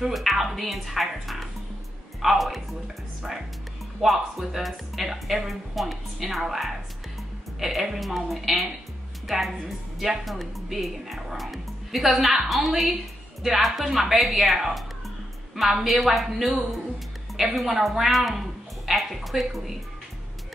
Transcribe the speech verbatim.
throughout the entire time. Always with us, right? Walks with us at every point in our lives, at every moment. And God is definitely big in that room. Because not only did I push my baby out, my midwife knew everyone around acted quickly.